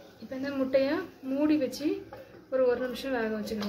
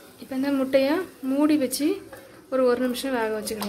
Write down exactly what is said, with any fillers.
இப்போ இந்த முட்டையை மூடி வச்சு ஒரு ஒரு நிமிஷம் வேக வச்சுக்கணும்.